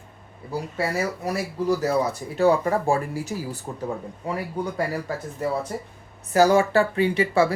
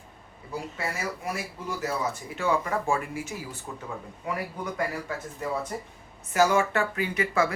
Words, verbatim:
এবং প্যানেল অনেকগুলো দেওয়া আছে, এটাও আপনারা বডির নিচে ইউজ করতে পারবেন। অনেকগুলো প্যানেল প্যাচেস দেওয়া আছে। সালোয়ারটা প্রিন্টেড পাবেন।